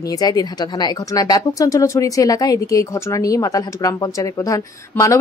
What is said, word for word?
নিয়ে যায় দিনহাটা থানা। এই ঘটনায় ব্যাপক চাঞ্চল্য ছড়িয়েছে এলাকায়। এদিকে এই ঘটনা নিয়ে মাতালহাট গ্রাম পঞ্চায়েতের প্রধান মানব